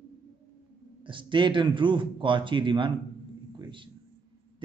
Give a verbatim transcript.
a state and true Cauchy-Riemann equation.